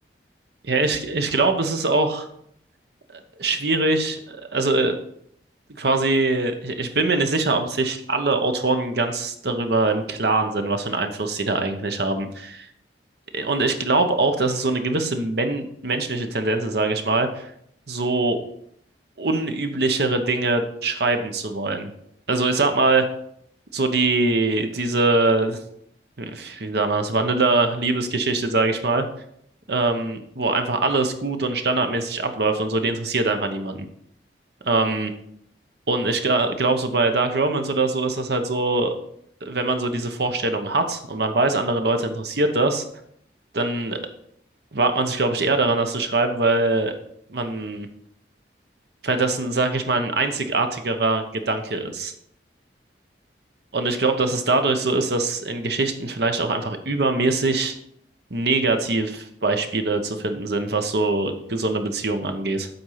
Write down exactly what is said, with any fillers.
Ja, ich, ich glaube, es ist auch schwierig, also äh, quasi, ich, ich bin mir nicht sicher, ob sich alle Autoren ganz darüber im Klaren sind, was für einen Einfluss sie da eigentlich haben. Und ich glaube auch, dass es so eine gewisse men menschliche Tendenz ist, sage ich mal, so unüblichere Dinge schreiben zu wollen. Also ich sag mal, so die, diese, wie damals, Vanilla-Liebesgeschichte, sage ich mal, ähm, wo einfach alles gut und standardmäßig abläuft und so, die interessiert einfach niemanden. Ähm, und ich glaube, so bei Dark Romance oder so ist das halt so, wenn man so diese Vorstellung hat und man weiß, andere Leute interessiert das, dann wagt man sich, glaube ich, eher daran, das zu schreiben, weil man, weil das, sage ich mal, ein einzigartigerer Gedanke ist. Und ich glaube, dass es dadurch so ist, dass in Geschichten vielleicht auch einfach übermäßig Negativbeispiele zu finden sind, was so gesunde Beziehungen angeht.